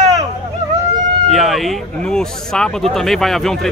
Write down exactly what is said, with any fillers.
E aí, no sábado também vai haver um treino